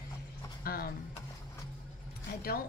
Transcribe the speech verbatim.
Um, I don't